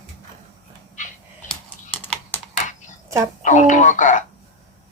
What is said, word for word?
จับคู่ก็